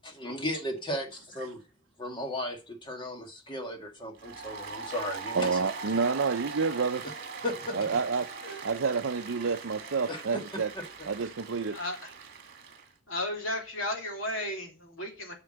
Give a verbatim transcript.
I'm getting a text from from my wife to turn on the skillet or something, so I'm sorry. Oh, I, no, no, you good, brother. I, I, I, I've had a honey-do list myself. That, that, I just completed. I, I was actually out your way a week and a